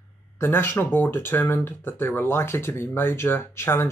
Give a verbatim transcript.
The National Board determined that there were likely to be major challenges